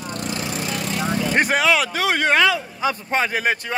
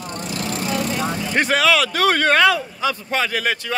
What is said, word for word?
He said, oh, dude, you're out? I'm surprised they let you out.